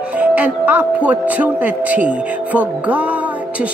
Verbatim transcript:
an opportunity for God to